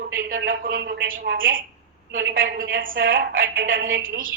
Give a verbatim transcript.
interlock करून डोक्याच्या मागे दोन्ही पाय गुडघ्यात सरळ अल्टरनेटली